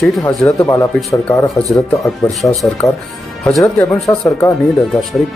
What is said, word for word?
શેઠ હજરત બાલાપીર સરકાર, હજરત અકબર શાહ સરકાર, હજરત કેબન શાહ સરકારની દરગાહ શરીફ